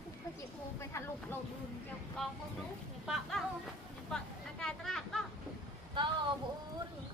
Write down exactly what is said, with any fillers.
ไปจีบกูไปทันลูกลงดูเจ้ากองมึงรู้ปะบ้างปะกระจายตลาดบ้างก็บุญ